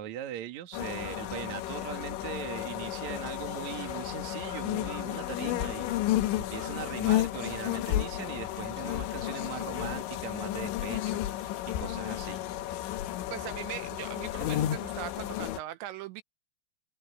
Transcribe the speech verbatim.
vida de ellos. Eh, el vallenato realmente inicia en algo muy, muy sencillo, muy una tarima, y, y es una rima que originalmente inician y después tienen unas canciones más románticas, más de despecho y cosas así. Pues a mí me, yo, a mí por lo menos me gustaba cuando cantaba Carlos Vives.